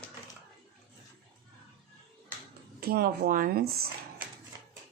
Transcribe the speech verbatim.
King of Wands,